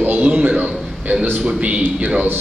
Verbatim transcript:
aluminum, and this would be, you know,